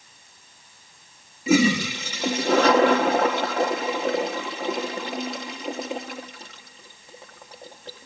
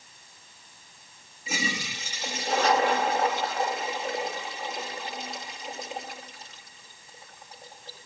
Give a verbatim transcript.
(no speech)